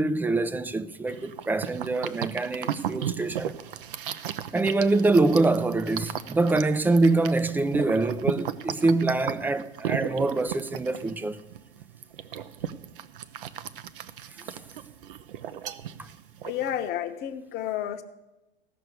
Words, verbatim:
relationships like with passenger, mechanics, fuel station, and even with the local authorities. The connection becomes extremely valuable if we plan and add more buses in the future. Yeah, yeah. I think uh,